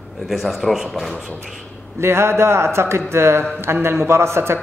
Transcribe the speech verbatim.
desastroso para nosotros. لهذا أعتقد أن المباراة